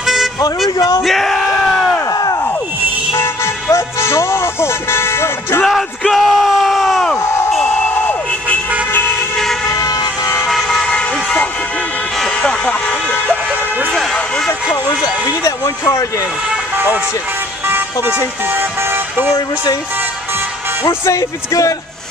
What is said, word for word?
Oh, here we go. Yeah! Let's go! Let's go! Where's that? Where's that car? Where's that? We need that one car again. Oh shit. Public safety. Don't worry, we're safe. We're safe, it's good.